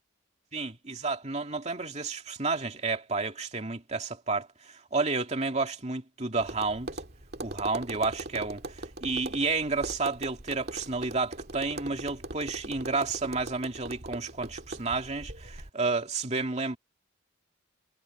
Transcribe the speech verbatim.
Sim, exato. Não, não te lembras desses personagens? É pá, eu gostei muito dessa parte. Olha, eu também gosto muito do The Hound. O Hound, eu acho que é um. E, e é engraçado dele ter a personalidade que tem, mas ele depois engraça mais ou menos ali com os quantos personagens. Ah, se bem me lembro.